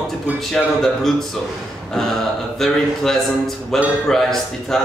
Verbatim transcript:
Montepulciano d'Abruzzo, uh, a very pleasant, well-priced Italian